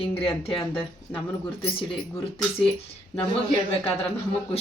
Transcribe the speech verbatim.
ಹಿಂಗ್ರಿ ಅಂತೇಳಿ ಅಂದ ನಮ್ಮನ್ನು ಗುರುತಿಸಿಡಿ ಗುರುತಿಸಿ ನಮಗೆ ಹೇಳ್ಬೇಕಾದ್ರೆ ನಮಗೆ ಖುಷಿ